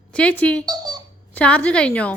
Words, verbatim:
ചേച്ചി ചാർജ് കഴിഞ്ഞോ?